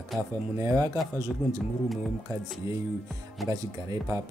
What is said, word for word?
akafa, munhu aiva akafa zvekunzi murume wemukadzi yeyu anga achigara ipapo.